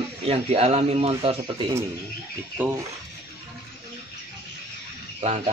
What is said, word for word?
yang dialami motor seperti ini itu langkah